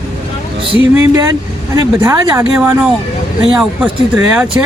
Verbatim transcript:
સીમીબેન અને બધા જ આગેવાનો અહીંયા ઉપસ્થિત રહ્યા છે।